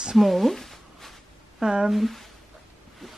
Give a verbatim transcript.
small. Um,